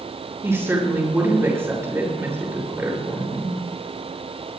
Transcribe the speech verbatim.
He certainly would have accepted it, Mister Clairefontaine.